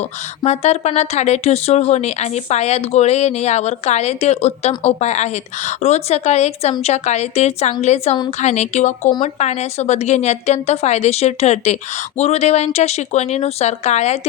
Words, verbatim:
म्हातारपणात हाडे ठिसूळ होणे आणि पायात गोळे येणे यावर काळे तीळ उत्तम उपाय आहेत. रोज सकाळी एक चमचा काळे तीळ चांगले चावून खाणे किंवा कोमट पाण्यासोबत घेणे अत्यंत फायदेशीर ठरते. गुरुदेवांच्या शिकवणीनुसार काळ्या